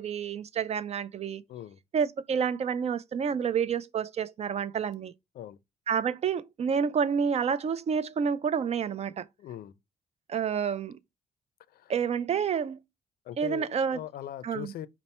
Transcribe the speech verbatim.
ఇవి ఇన్‌స్టాగ్రామ్ లాంటివి, హ్మ్. ఫేస్‌బుక్ ఇలాంటివన్నీ వస్తున్నాయి. అందులో వీడియోస్ పోస్ట్ చేస్తున్నారు వంటలన్నీ. అవును. కాబట్టి నేను కొన్ని అలా చూసి నేర్చుకున్నవి కూడా ఉన్నాయన్నమాట. హ్మ్. ఆహ్, ఏవంటే అంటే ఏదైనా ఆహ్, ఆహ్, అలా ఆ! చూసి